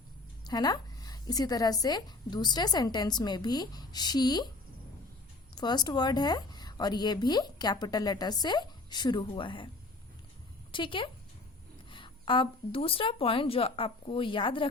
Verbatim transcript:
है ना। इसी तरह से दूसरे सेंटेंस में भी शी फर्स्ट वर्ड है और ये भी कैपिटल लेटर से शुरू हुआ है। ठीक है। अब दूसरा पॉइंट जो आपको याद रख